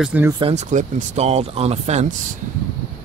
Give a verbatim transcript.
Here's the new fence clip installed on a fence.